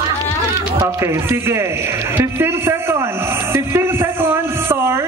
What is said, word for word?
Okay, sige. fifteen seconds. fifteen seconds, start.